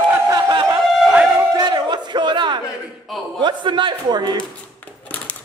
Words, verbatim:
I don't get it. What's going on? Oh, what? What's the knife for, Heath?